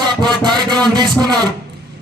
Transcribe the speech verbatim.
కార్యక్రమం తీసుకున్నారు.